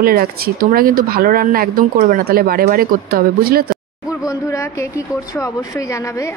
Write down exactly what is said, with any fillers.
বলে রাখছি, তোমরা কিন্তু ভালো রান্না একদম করবে না, তাহলে বারে বারে করতে হবে, বুঝলে তো। বন্ধুরা কে কি করছো অবশ্যই জানাবে।